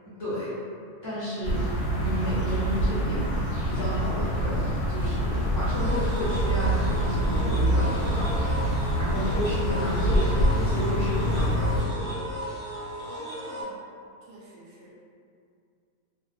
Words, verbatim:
对，但是你每周这点比较好的一个就是马上就过去这样的一个情况会比较多，然后就是他们做的工资就是比较高。哦，确实是。